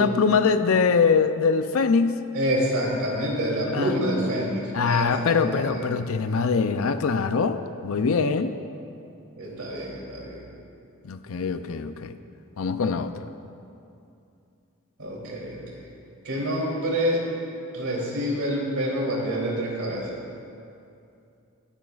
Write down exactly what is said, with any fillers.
Una pluma de, de- del fénix. Exactamente, de la pluma del Ah, fénix. ah, pero, pero, pero tiene madera, claro. Muy bien. Está bien, está bien. Ok, ok, ok. Vamos con la otra. Ok, ok. ¿Qué nombre recibe el perro guardián de tres cabezas?